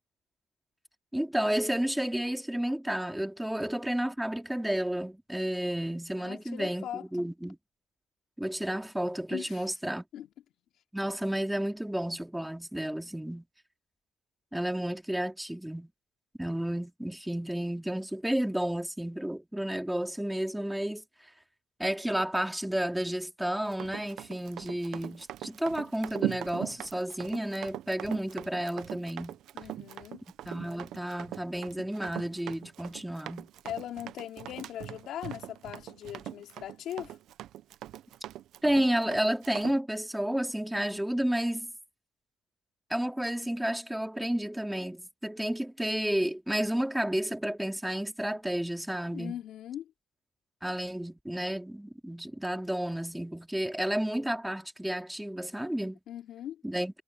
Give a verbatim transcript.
Então, esse eu não cheguei a experimentar. Eu tô, eu tô pra ir na fábrica dela, é, semana Ai, que tira vem. foto. Vou tirar a foto pra te mostrar. Nossa, mas é muito bom os chocolates dela, assim. Ela é muito criativa. Ela, enfim, tem, tem um super dom, assim, pro, pro negócio mesmo, mas é aquilo, a parte da, da gestão, né? Enfim, de, de, de tomar conta do negócio sozinha, né? Pega muito pra ela também. Uhum. Então, ela tá, tá bem desanimada de, de continuar. Ela não tem ninguém para ajudar nessa parte de administrativo? Tem, ela, ela tem uma pessoa, assim, que ajuda, mas é uma coisa, assim, que eu acho que eu aprendi também. Você tem que ter mais uma cabeça para pensar em estratégia, sabe? Uhum. Além, de, né, de- da dona, assim, porque ela é muito a parte criativa, sabe? Uhum. Da